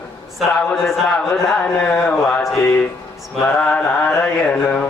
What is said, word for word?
सावध सावधान वाचे स्मरा नारायण.